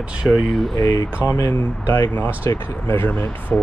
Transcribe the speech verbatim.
show you a common diagnostic measurement for